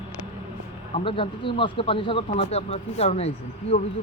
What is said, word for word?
আমরা জানতে চাই আজকে পানিসাগর থানাতে আপনারা কী কারণে এসেছেন, কী অভিযোগ